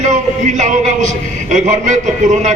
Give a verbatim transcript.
मिला होगा उस घर में, तो कोरोना